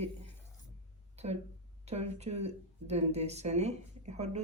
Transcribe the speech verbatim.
tolchuudhan dandeessanii hodhuu